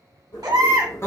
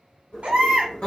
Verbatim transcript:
(no speech)